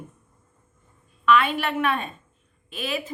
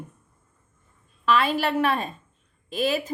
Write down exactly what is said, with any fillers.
आइन लगना है, एथ